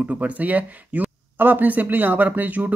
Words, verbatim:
YouTube पर, सही है। अब आपने सिंपली यहाँ पर अपने यूट्यूब